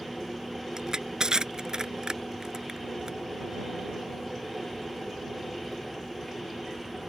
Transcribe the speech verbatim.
(no speech)